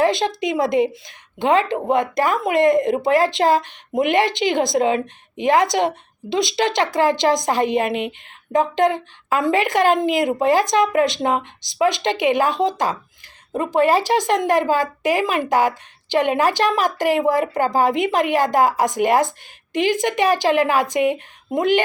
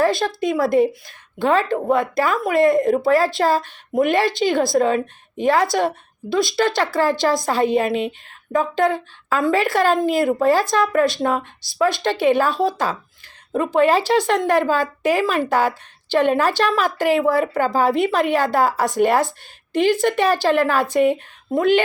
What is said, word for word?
क्रयशक्तीमध्ये घट व त्यामुळे रुपयाच्या मूल्याची घसरण याच दुष्टचक्राच्या साहाय्याने डॉक्टर आंबेडकरांनी रुपयाचा प्रश्न स्पष्ट केला होता. रुपयाच्या संदर्भात ते म्हणतात, चलनाच्या मात्रेवर प्रभावी मर्यादा असल्यास तीच त्या चलनाचे मूल्य